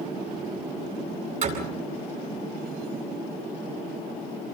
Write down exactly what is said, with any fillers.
(no speech)